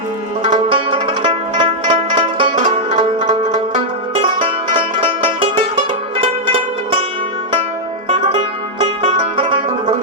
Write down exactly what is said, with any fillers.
(no speech)